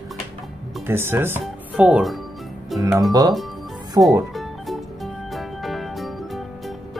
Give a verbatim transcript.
This is four. Number four.